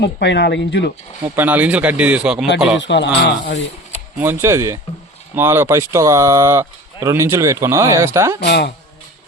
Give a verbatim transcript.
ముప్పై నాలుగు ఇంచులు ముప్పై నాలుగు ఇంచులు కట్టి తీసుకోవాలి ముక్కలు అది ముంచి అది మామూలుగా ఫస్ట్ ఒక రెండు ఇంచులు పెట్టుకున్నావు ఎక్స్ట్రా